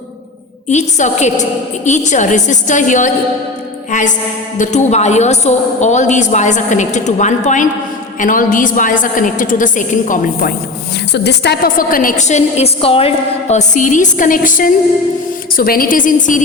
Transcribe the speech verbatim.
each circuit, each uh, resistor here has the two wires, so all these wires are connected to one point and all these wires are connected to the second common point. So this type of a connection is called a series connection. So when it is in series,